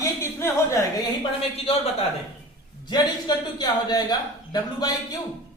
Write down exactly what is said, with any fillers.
ये कितने हो जाएगा, यहीं पर हमें एक चीज और बता दें, z इक्वल टू क्या हो जाएगा, w बाई क्यू,